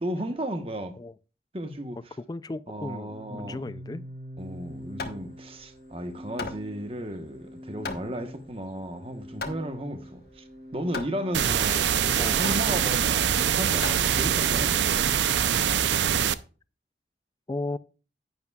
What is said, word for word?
너무 황당한 거야. 어, 그래가지고 아, 그건 조금 문제가 아, 있는데? 어, 요즘 아, 이 강아지를 데려오지 말라 했었구나 하고 좀 후회를 하고 있어. 너는 일하면서 뭐 황당하거나 못하지 않아? 재밌었잖아. 어,